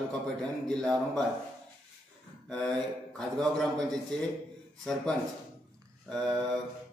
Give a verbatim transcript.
पेठण जिल्हा औरंगाबाद खासगाव ग्रामपंचायतचे सरपंच